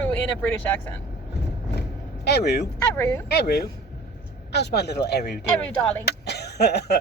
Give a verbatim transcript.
In a British accent. Eru. Eru. Eru. How's my little Eru doing? Eru, darling.